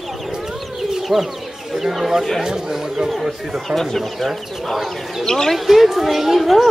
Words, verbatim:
Come on. We're going to go wash our hands and we'll go, go see the pony, okay? Over here, Delaney, look.